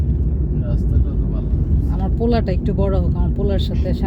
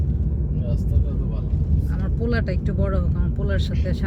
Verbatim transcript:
রাস্তাটা তো ভালো। আমার পোলাটা একটু বড় হোক, আমার পোলার সাথে